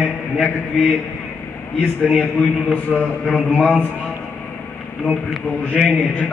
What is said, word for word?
някакви искания, които да са грандомански, но при положение, че